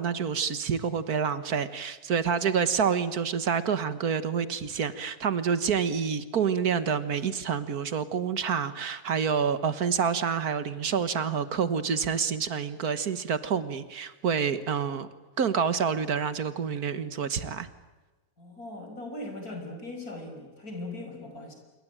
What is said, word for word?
那就有十七个会被浪费，所以它这个效应就是在各行各业都会体现。他们就建议供应链的每一层，比如说工厂，还有呃分销商，还有零售商和客户之间形成一个信息的透明，会嗯更高效率的让这个供应链运作起来。哦，那为什么叫牛鞭效应呢？它跟牛鞭有什么关系？